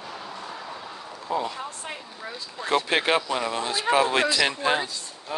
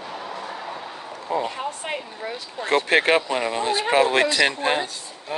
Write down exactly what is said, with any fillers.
Oh. Calcite and rose quartz. Go pick up one of them. Oh, it's probably ten pounds.